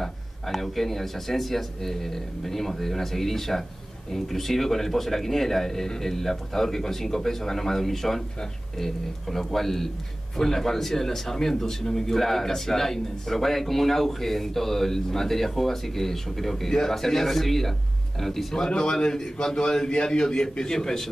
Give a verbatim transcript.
a Neuquén y adyacencias. Eh, venimos de una seguidilla, inclusive con el pozo de la quiniela. El, el apostador que con cinco pesos ganó más de un millón, claro. eh, con lo cual... Fue en la agencia de la Sarmiento, si no me equivoco, claro, casi claro. Lainez. Por lo cual hay como un auge en todo el materia juego, así que yo creo que ya, va a ser bien recibida la noticia. ¿Cuánto, bueno, vale el, ¿Cuánto vale el diario? diez pesos. diez pesos.